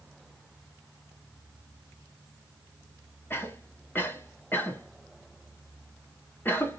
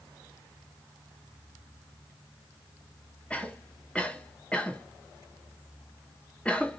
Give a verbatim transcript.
(no speech)